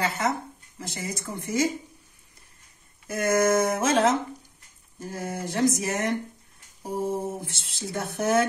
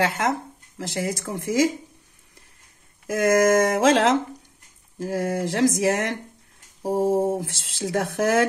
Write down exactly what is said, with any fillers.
صراحة ما شاهدتكم فيه أه ولا أه جا مزيان ومفشفش لداخل.